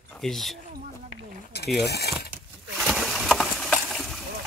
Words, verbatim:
is here.